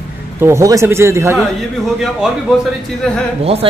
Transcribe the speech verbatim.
तो हो गए सभी चीजें दिखा दी। ये भी हो गया, और भी बहुत सारी चीजें हैं, बहुत सारी